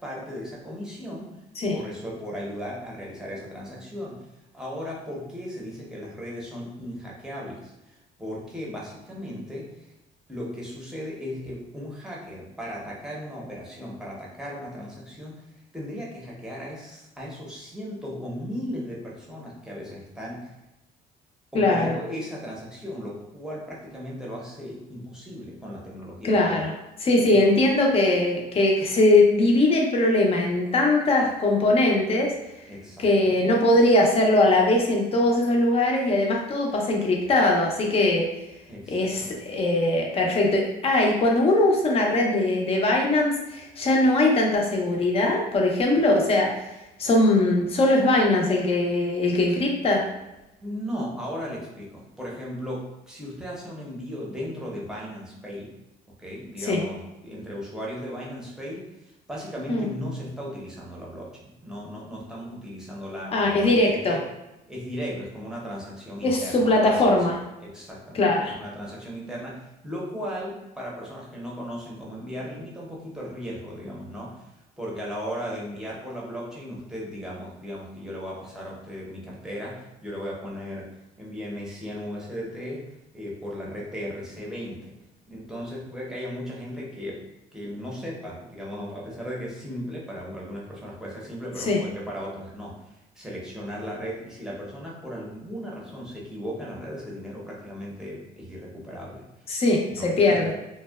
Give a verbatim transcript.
parte de esa comisión por Sí. eso, por ayudar a realizar esa transacción. Ahora, ¿por qué se dice que las redes son inhackeables? Porque básicamente lo que sucede es que un hacker, para atacar una operación, para atacar una transacción, tendría que hackear a, es, a esos cientos o miles de personas que a veces están operando Claro. esa transacción, lo cual prácticamente lo hace imposible con la tecnología de hoy. Claro. Sí, sí, entiendo que, que se divide el problema en tantas componentes que no Exactamente. podría hacerlo a la vez en todos esos lugares y además todo pasa encriptado, así que es Exactamente. eh, perfecto. Ah, y cuando uno usa una red de, de Binance, ya no hay tanta seguridad, por ejemplo, o sea, son, solo es Binance el que, el que encripta. No, ahora le explico. Por ejemplo, si usted hace un envío dentro de Binance Pay, ¿ok? Digamos, Sí. entre usuarios de Binance Pay, básicamente Mm. no se está utilizando la blockchain. No, no, no estamos utilizando la, la Ah, es directo. tecnología. Es directo, es como una transacción Es su interna, por así decirlo. plataforma. Exactamente, es Claro. una transacción interna, lo cual, para personas que no conocen cómo enviar, limita un poquito el riesgo, digamos, ¿no? Porque a la hora de enviar por la blockchain, usted, digamos, digamos que yo le voy a pasar a usted mi cartera, yo le voy a poner, envíeme cien U S D T eh, por la red T R C veinte. Entonces puede que haya mucha gente que, que no sepa, digamos, a pesar de que es simple, para algunas personas puede ser simple, pero puede que Sí. para otras no. Seleccionar la red, y si la persona por alguna razón se equivoca en la red, ese dinero prácticamente es irrecuperable. Sí, se ¿No? pierde.